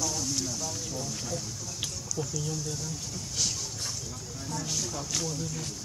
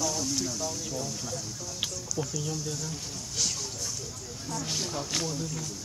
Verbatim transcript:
Ủa cái nhôm kia đó.